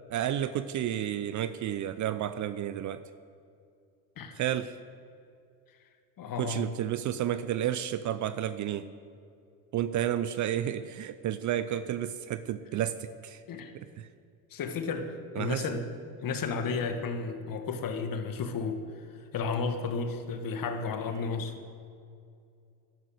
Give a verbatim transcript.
اقل كوتشي نايكي هتلاقي اربعة آلاف جنيه دلوقتي. تخيل الكوتشي اللي اه بتلبسه سمكة القرش ب اربعة آلاف جنيه، وانت هنا مش لاقي مش لاقي بتلبس حتة بلاستيك. بس تفتكر انا الناس حاسس. ال... الناس العادية هيكون موقفها إيه لما يشوفوا العمالقة دول بيحاربوا على أرض مصر؟